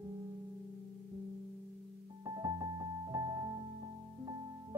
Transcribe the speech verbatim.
(no speech)